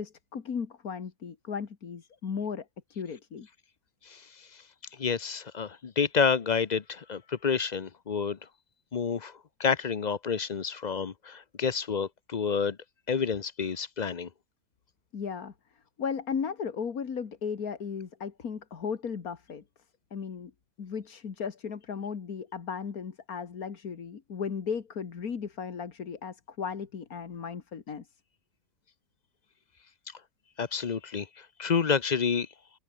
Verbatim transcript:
just cooking quantity quantities more accurately. Yes, uh, data guided uh, preparation would move catering operations from guesswork toward evidence based planning. Yeah. Well, another overlooked area is, I think, hotel buffets. I mean, which just, you know, promote the abundance as luxury when they could redefine luxury as quality and mindfulness. Absolutely. True luxury